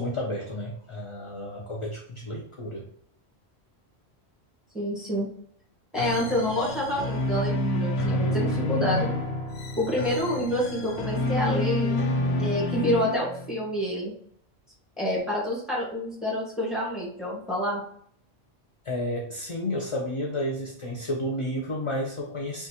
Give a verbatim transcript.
muito aberto, né, a qualquer tipo de leitura. Sim, sim. É, antes eu não gostava muito da leitura, eu tinha muita dificuldade. O primeiro livro assim, que eu comecei a ler, é, que virou até um filme ele, é Para Todos os Garotos que eu já amei, já ouviu falar? É, sim, eu sabia da existência do livro, mas eu conheci